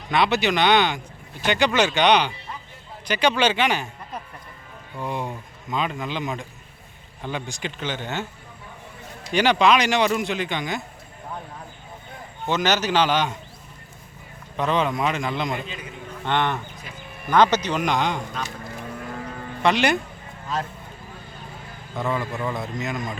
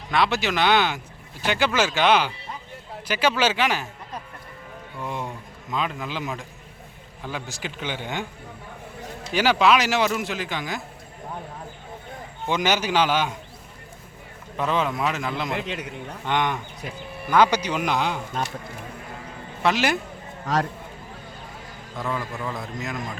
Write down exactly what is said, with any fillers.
நாற்பத்தி ஒன்றா? செக்கப்பில் இருக்கா? செக்கப்பில் இருக்கானே? ஓ, மாடு நல்ல மாடு, நல்ல பிஸ்கட் கலரு. என்ன பால் என்ன வரும்னு சொல்லியிருக்காங்க? ஒரு நேரத்துக்கு நாளா? பரவாயில்ல, மாடு நல்ல மாடு. ஆ சரி. நாற்பத்தி ஒன்றா? நாற்பத்தி பல்லு ஆறு. பரவாயில்ல பரவாயில்ல, அருமையான மாடு.